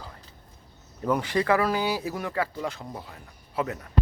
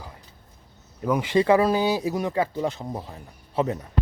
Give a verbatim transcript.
হয় এবং সেই কারণে এগুলোকে আর তোলা সম্ভব হয় না হবে না।